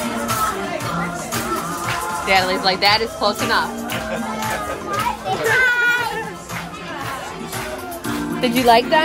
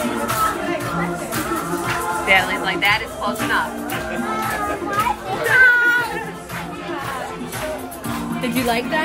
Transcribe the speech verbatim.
Natalie's like, that is close enough. Did you like that?